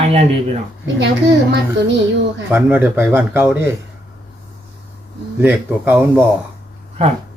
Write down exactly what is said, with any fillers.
อย่างดีพี่น้องเป็นอย่างคือมัดตัวนี้อยู่ค่ะฝันว่าจะไปบ้านเก่าดิเลขตัวเก่ามันบ่ครับ